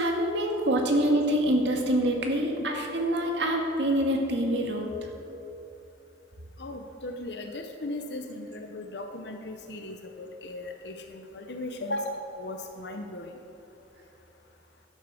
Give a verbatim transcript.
Have you been watching anything interesting lately? I feel like I've been in a T V rut. Oh, totally. I just finished this incredible documentary series about A- Asian cultivations. It was mind blowing.